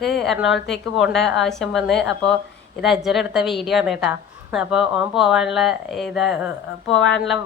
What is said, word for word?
എറണാകുളത്തേക്ക് പോകേണ്ട ആവശ്യം വന്ന്. അപ്പോൾ ഇത് അജ്ജലെടുത്ത വീഡിയോ ആണ് കേട്ടോ. അപ്പോൾ ഓൻ പോകാനുള്ള ഇത് പോകാനുള്ള